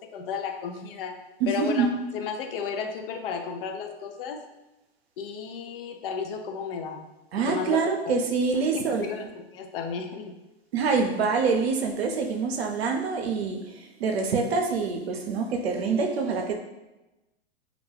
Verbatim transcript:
con toda la comida. Pero bueno, se me hace que voy a ir al súper para comprar las cosas y te aviso cómo me va. Me Ah, mandas claro que fotos sí, y listo. te digo las mías también. Ay, vale, listo. Entonces seguimos hablando y de recetas y pues no, que te rinda y que ojalá que